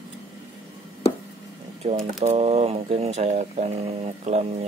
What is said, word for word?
Contoh mungkin saya akan kelamnya